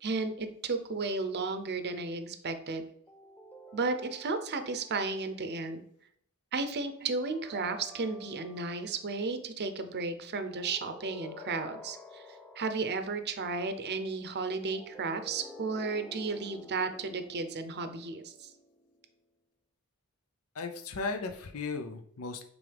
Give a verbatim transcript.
and it took way longer than I expected, but it felt satisfying in the end. I think doing crafts can be a nice way to take a break from the shopping and crowds. Have you ever tried any holiday crafts or do you leave that to the kids and hobbyists? I've tried a few, most